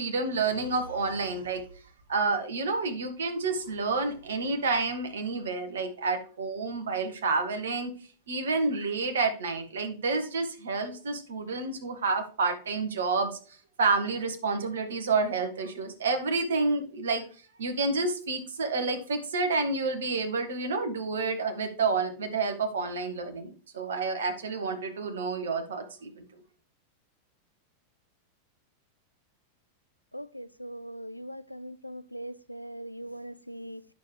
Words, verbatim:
freedom learning of online, like uh, you know you can just learn anytime anywhere, like at home, while traveling, even late at night. Like this just helps the students who have part-time jobs, family responsibilities, or health issues, everything. Like you can just fix uh, like fix it, and you will be able to you know do it uh, with the on with the help of online learning. So I actually wanted to know your thoughts even too. Okay, so you are coming from a place where you want to see